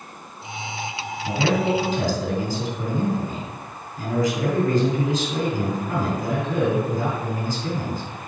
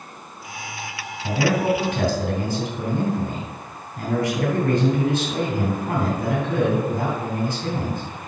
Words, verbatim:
Apparently a protest that against his putting in for me, and urged every reason to dissuade him from it that I could without hurting his feelings.